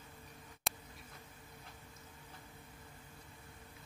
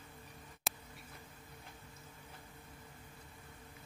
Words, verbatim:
(no speech)